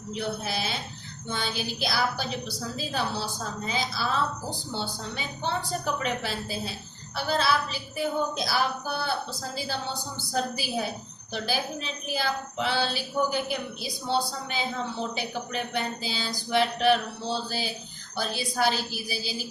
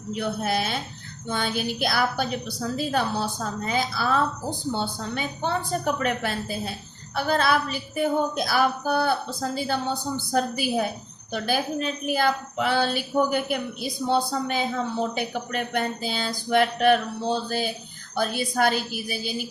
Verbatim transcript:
जो है यानी कि आपका जो पसंदीदा मौसम है, आप उस मौसम में कौन से कपड़े पहनते हैं। अगर आप लिखते हो कि आपका पसंदीदा मौसम सर्दी है तो डेफिनेटली आप लिखोगे कि इस मौसम में हम मोटे कपड़े पहनते हैं, स्वेटर, मोज़े और ये सारी चीज़ें, यानी